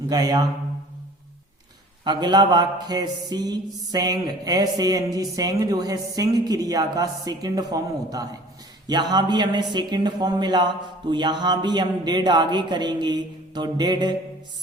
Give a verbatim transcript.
गया। अगला वाक्य है सी Seng, S A N G, Seng जो है सिंग क्रिया का सेकंड फॉर्म होता है। यहां भी हमें सेकंड फॉर्म मिला तो यहां भी हम डेड आगे करेंगे तो डेड